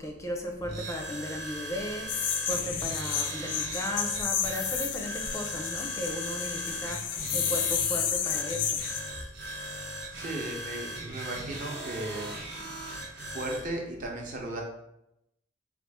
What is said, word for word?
que quiero ser fuerte para atender a mi bebé, fuerte para atender mi casa, para hacer diferentes cosas, ¿no? Que uno necesita el cuerpo fuerte para eso. Sí, me, me imagino que fuerte y también saludable.